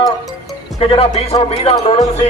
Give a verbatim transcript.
ਕਿ ਜਿਹੜਾ ਵੀਹ ਸੌ ਵੀਹ ਦਾ ਅੰਦੋਲਨ ਸੀ